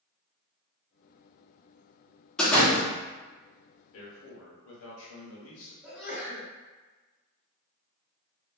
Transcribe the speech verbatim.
Therefore, without showing the least